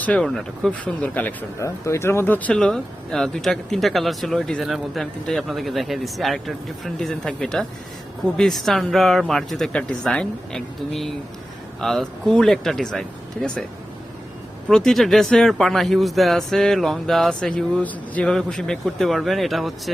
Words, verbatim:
ওড়নাটা খুব সুন্দর কালেকশনটা। তো এটার মধ্যে হচ্ছিল দুইটা তিনটা কালার ছিল এই ডিজাইনের মধ্যে, আমি তিনটাই আপনাদেরকে দেখাই দিচ্ছি। আর একটা ডিফারেন্ট ডিজাইন থাকবে, এটা খুবই স্ট্যান্ডার্ড মার্জিত একটা ডিজাইন, একদমই কুল একটা ডিজাইন, ঠিক আছে। প্রতিটা ড্রেসের পানা হিউজ দেওয়া আছে, লং দেওয়া আছে হিউজ, যেভাবে খুশি মেক করতে পারবেন। এটা হচ্ছে